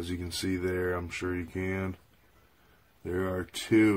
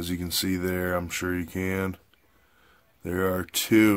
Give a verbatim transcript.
As you can see there, I'm sure you can, there are two